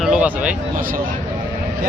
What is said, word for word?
লোক আছে ভাই মাশাআল্লাহ